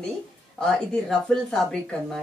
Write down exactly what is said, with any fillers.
ఇది ruffle fabric అన్నమాట.